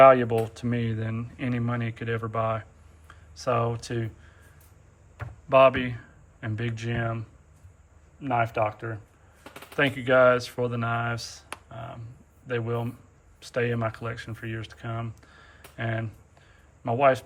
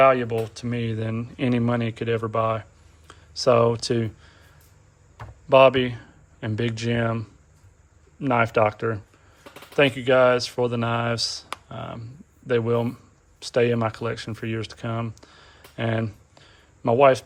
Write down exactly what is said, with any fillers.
valuable to me than any money could ever buy. So to Bobby and Big Jim, Knife Doctor, thank you guys for the knives. Um, they will stay in my collection for years to come. And my wife